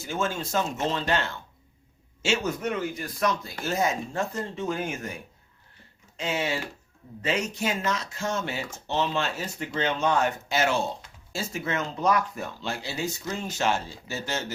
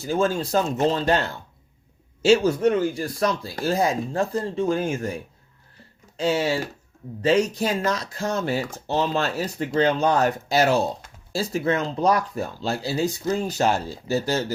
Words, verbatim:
It wasn't even something going down. It was literally just something. It had nothing to do with anything. And they cannot comment on my Instagram live at all. Instagram blocked them. Like, and they screenshotted it. That they're